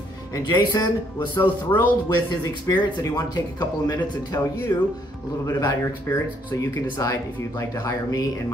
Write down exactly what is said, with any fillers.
And Jason was so thrilled with his experience that he wanted to take a couple of minutes and tell you a little bit about your experience so you can decide if you'd like to hire me and my